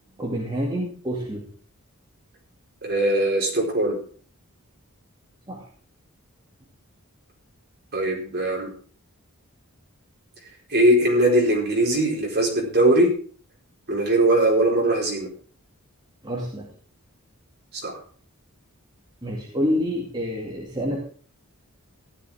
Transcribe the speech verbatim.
كوبنهاجن، اوسلو. آه، ستوكهولم. صح. طيب، آم، ايه النادي الانجليزي اللي فاز بالدوري من غير ولا ولا مرة هزيمة؟ ارسنال. صح. ماشي، قول لي آه، سنة